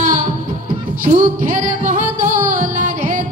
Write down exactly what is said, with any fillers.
সুখের বদল